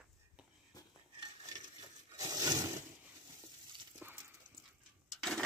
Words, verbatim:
(no speech)